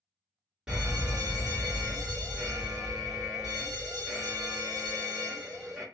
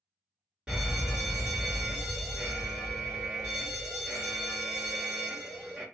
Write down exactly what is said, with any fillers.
(no speech)